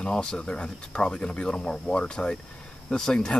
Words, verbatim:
And also, I think it's probably going to be a little more watertight. This thing